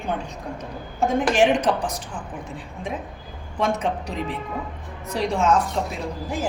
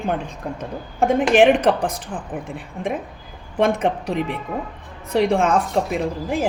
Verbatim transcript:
ಮಾಡಿರ್ತಕ್ಕಂಥದ್ದು ಅದನ್ನು ಎರಡು ಕಪ್ ಅಷ್ಟು ಹಾಕ್ಕೊಳ್ತೀನಿ. ಅಂದರೆ ಒಂದು ಕಪ್ ತುರಿಬೇಕು. ಸೊ ಇದು ಹಾಫ್ ಕಪ್ ಇರೋದ್ರಿಂದ